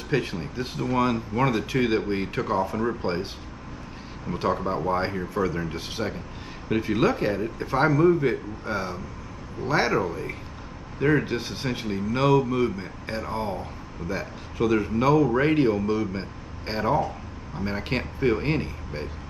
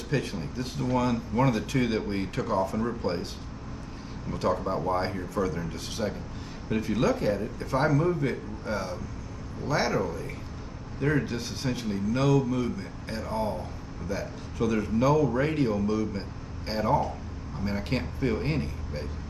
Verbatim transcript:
pitch link. This is the one, one of the two that we took off and replaced. And we'll talk about why here further in just a second. But if you look at it, if I move it um, laterally, there is just essentially no movement at all of that. So there's no radial movement at all. I mean, I can't feel any, basically.